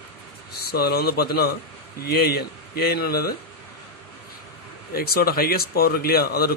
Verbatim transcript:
so அதில் வந்து பார்த்தீங்கன்னா ஏஎன் ஏஎன்ன்றது எக்ஸோட ஹையஸ்ட் பவர் இருக்கு இல்லையா, அதோட